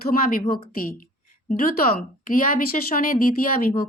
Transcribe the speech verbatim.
প্রথমা বিভক্তি। দ্রুতং ক্রিয়া বিশেষণে দ্বিতীয়া বিভক্তি।